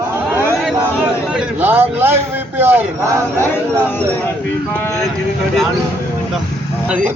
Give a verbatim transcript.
Long life V P R.